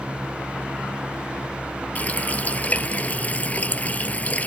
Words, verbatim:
(no speech)